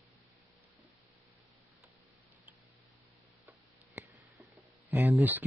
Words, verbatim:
And this